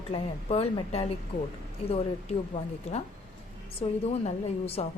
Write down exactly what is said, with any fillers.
கிளையன் pearl metallic code இது ஒரு tube வாங்கிக்கலாம். ஸோ இதுவும் நல்ல யூஸ் ஆகும்.